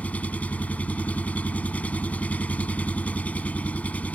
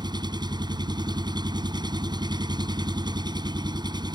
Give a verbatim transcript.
(no speech)